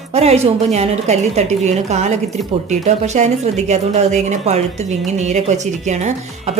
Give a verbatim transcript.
ഒരാഴ്ച മുമ്പ് ഞാനൊരു കല്ലിൽ തട്ടി വീണ് കാലൊക്കെ ഇത്തിരി പൊട്ടിയിട്ടോ, പക്ഷെ അതിന് ശ്രദ്ധിക്കാത്തതുകൊണ്ട് അത് ഇങ്ങനെ പഴുത്ത് വിങ്ങി നീരൊക്കെ വെച്ചിരിക്കുകയാണ്. അപ്പോൾ